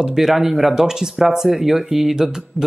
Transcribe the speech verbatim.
odbieranie im radości z pracy i, i do, do